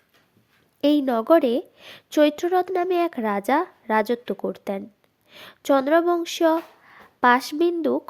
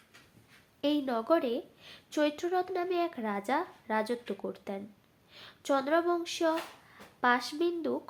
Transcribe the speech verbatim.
এই নগরে চৈত্ররথ নামে এক রাজা রাজত্ব করতেন। চন্দ্রবংশীয় পাশবিন্দুক